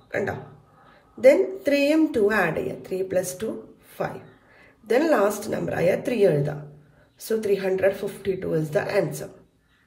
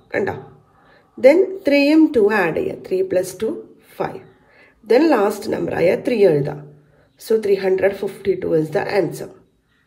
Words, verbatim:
കണ്ടോ? ദെൻ ത്രീയും to add ചെയ്യുക. Three plus two five. Then last നമ്പറായ ത്രീ എഴുതാം. So three hundred fifty two is the answer.